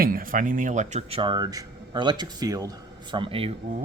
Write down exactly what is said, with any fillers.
Finding the electric charge or electric field from a